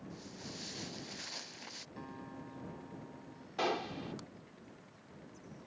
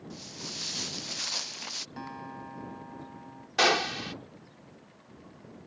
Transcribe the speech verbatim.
(no speech)